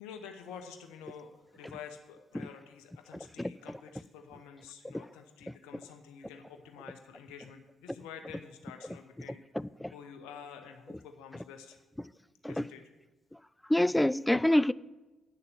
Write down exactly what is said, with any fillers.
You know that reward system, you know, requires p- priorities, authenticity, competes with performance. You know, authenticity becomes something you can optimize for engagement. This is why tension starts, you know, between who you are and who performs best, isn't it? Yes, yes, definitely.